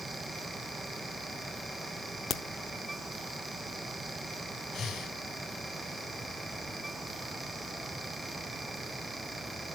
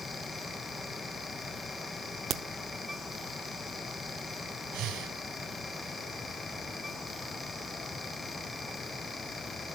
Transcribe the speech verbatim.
(no speech)